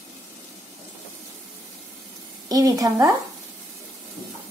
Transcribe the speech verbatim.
ఈ విధంగా